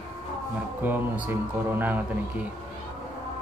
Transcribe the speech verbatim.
mergo musim corona ngoten iki.